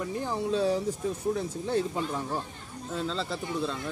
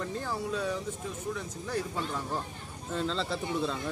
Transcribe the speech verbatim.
பண்ணி அவங்கள வந்து ஸ்டூடெண்ட்ஸுக்குள்ள இது பண்ணுறாங்க, நல்லா கற்றுக் கொடுக்குறாங்க.